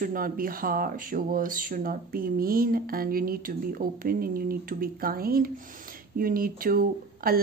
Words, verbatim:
should not be harsh, your words should not be mean, and you need to be open and you need to be kind. You need to allow